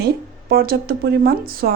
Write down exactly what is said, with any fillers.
পর্যাপ্ত পরিমাণ সস